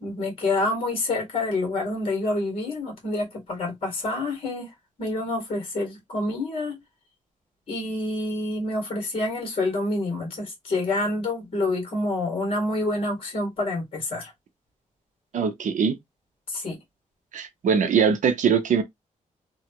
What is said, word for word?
Me quedaba muy cerca del lugar donde iba a vivir, no tendría que pagar pasajes, me iban a ofrecer comida y me ofrecían el sueldo mínimo. Entonces, llegando, lo vi como una muy buena opción para empezar. Ok. Sí. Bueno, y ahorita quiero que